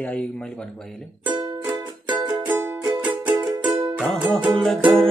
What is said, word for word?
आई मैले भनेको भइहाल्यो। कहाँ होला घर